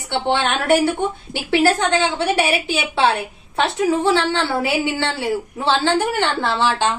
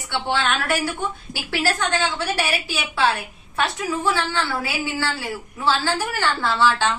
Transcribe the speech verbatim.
తీసుకపో అని అనుడు ఎందుకు? నీకు పిండ సాధ కాకపోతే డైరెక్ట్ చెప్పాలి. ఫస్ట్ నువ్వు నన్ను అన్నావు, నేను నిన్నాను లేదు. నువ్వు అన్నందుకు నేను అన్నా మాట.